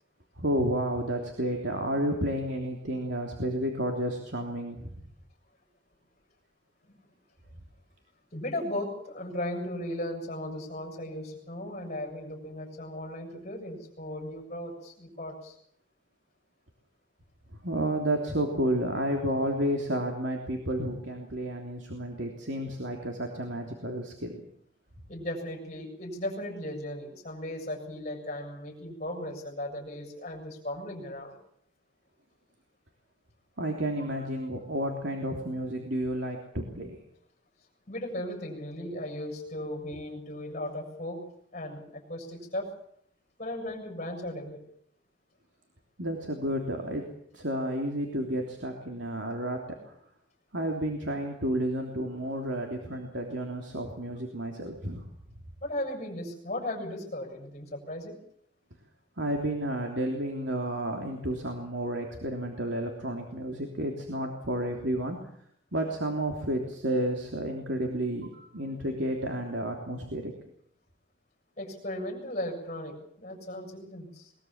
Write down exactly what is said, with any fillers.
Oh wow, that's great. Are you playing anything uh, specific or just strumming? A bit of both. I'm trying to relearn some of the songs I used to know, and I've been looking at some online tutorials for new chords. New chords. Oh, that's so cool. I've always admired people who can play an instrument. It seems like a, such a magical skill. It definitely, it's definitely a journey. Some days I feel like I'm making progress, and other days I'm just fumbling around. I can imagine wh- what kind of music do you like to play? Bit of everything, really. I used to be into a lot of folk and acoustic stuff, but I'm trying to branch out a bit. That's a good. It's uh, easy to get stuck in a rut. I've been trying to listen to more uh, different uh, genres of music myself. What have you been? Dis- what have you discovered? Anything surprising? I've been uh, delving uh, into some more experimental electronic music. It's not for everyone, but some of it is incredibly intricate and uh, atmospheric. Experimental electronic. That sounds intense.